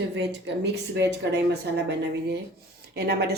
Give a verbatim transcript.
Veg mix veg કઢાઈ મસાલા બનાવીએ. એના માટે